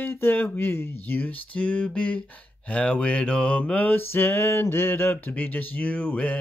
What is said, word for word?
that we used to be, how it almost ended up to be just you and